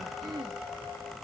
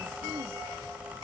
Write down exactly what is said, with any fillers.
(no speech)